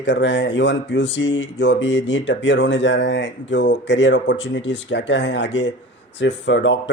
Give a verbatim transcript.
कर रहे हैं, इवन पीयूसी जो अभी नीट अपियर होने जा रहे हैं, जो करियर अपॉर्चुनिटीज़ क्या क्या हैं आगे, सिर्फ डॉक्टर